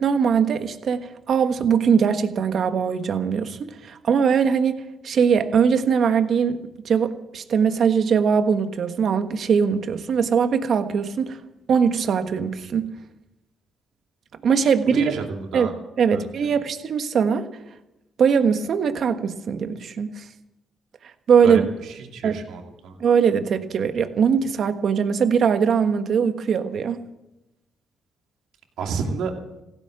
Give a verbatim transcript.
Normalde, işte, "A, bu se bugün gerçekten galiba uyuyacağım." diyorsun ama böyle, hani, şeyi, öncesine verdiğin ceva işte, mesajı, cevabı unutuyorsun, aldığı şeyi unutuyorsun ve sabah bir kalkıyorsun, on üç saat uyumuşsun. Ama şey, Bunu biri yaşadın mı ev daha evet, biri önce? yapıştırmış sana, bayılmışsın ve kalkmışsın gibi düşün. Böyle Garipmiş, hiç Evet, yaşamadım tabii. öyle de tepki veriyor. on iki saat boyunca mesela bir aydır almadığı uykuyu alıyor. Aslında